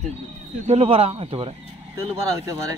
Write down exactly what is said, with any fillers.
তেলু পাড়া হইতে পারে তেলু পাড়া হইতে পারে